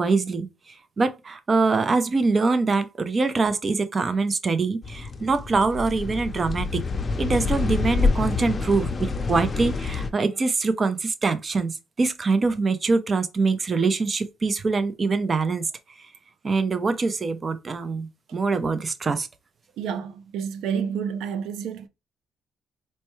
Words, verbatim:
wisely. But uh, as we learn that real trust is a calm and steady, not loud or even a dramatic. It does not demand a constant proof. It quietly uh, exists through consistent actions. This kind of mature trust makes relationship peaceful and even balanced. And what you say about um, more about this trust? Yeah, it's very good. I appreciate